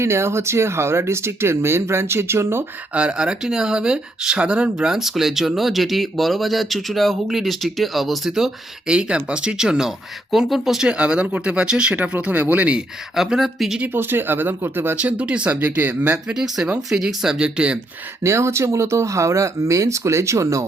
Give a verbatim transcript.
নেওয়া হচ্ছে হাওড়া ডিস্ট্রিক্টের মেন ব্রাঞ্চের জন্য, আর আরেকটি নেওয়া হবে সাধারণ ব্রাঞ্চ স্কুলের জন্য, যেটি বড়বাজার চুঁচুড়া হুগলি ডিস্ট্রিক্টে অবস্থিত এই ক্যাম্পাসটির জন্য। কোন কোন পোস্টে আবেদন করতে পারছে সেটা প্রথমে বলে নিই। আপনারা পিজিটি পোস্টে আবেদন করতে পারছেন দুটি সাবজেক্টে, ম্যাথমেটিক্স এবং ফিজিক্স সাবজেক্টে। নেওয়া হচ্ছে মূলত হাওড়া মেন স্কুলের জন্য।